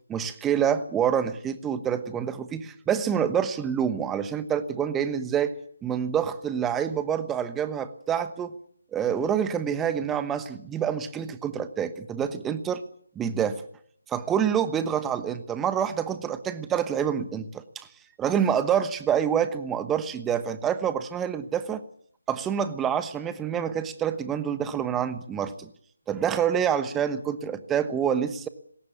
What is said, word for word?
مشكله ورا ناحيته والثلاث جوان دخلوا فيه، بس ما نقدرش نلومه علشان الثلاث جوان جايين ازاي؟ من ضغط اللعيبه برضو على الجبهه بتاعته. آه، والراجل كان بيهاجم نوعا ما. أصل دي بقى مشكله الكونتر اتاك. انت دلوقتي الانتر بيدافع، فكله بيضغط على الانتر، مره واحده كونتر اتاك بثلاث لعيبه من الانتر. الراجل ما قدرش بقى يواكب وما قدرش يدافع. انت عارف لو برشلونه هي اللي بتدافع ابصم لك بالعشرة مية في المية ما كانتش الثلاث جوان دول دخلوا من عند مارتن. طب دخلوا ليه؟ علشان الكونتر اتاك وهو لسه